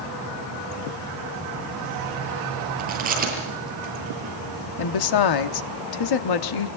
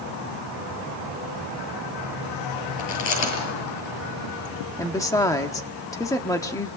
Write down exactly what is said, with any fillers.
And besides, 'tisn't much use